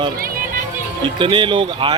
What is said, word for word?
इतने लोग आए।